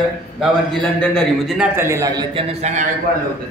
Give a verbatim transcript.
गावात गिलांदंडारी म्हणजे नाचायला लागलं, त्यांना सांगा ऐकू आलं होतं.